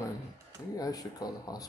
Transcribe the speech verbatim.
I should call the hospital.